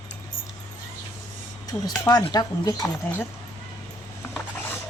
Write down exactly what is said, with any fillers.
थोडंसं पाणी टाकून घेतलं त्याच्यात.